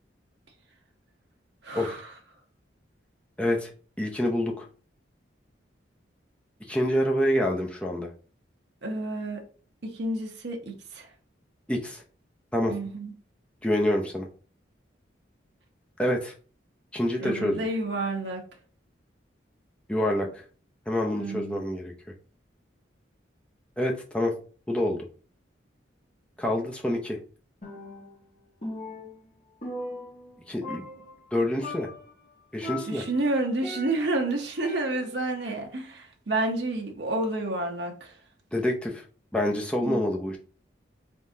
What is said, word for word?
Of. Evet, ilkini bulduk. İkinci arabaya geldim şu anda. Ee, ikincisi X. X. Tamam. Hı hı. Güveniyorum sana. Evet. İkinciyi de Öbürü de çözdüm. yuvarlak. Yuvarlak. Hemen bunu Hı. çözmem gerekiyor. Evet, tamam. Bu da oldu. Kaldı son iki. İki, dördüncüsü ne? Beşincisi ne? Düşünüyorum, düşünüyorum, düşünüyorum bir saniye. Bence o da yuvarlak. Dedektif. Bencesi olmamalı bu.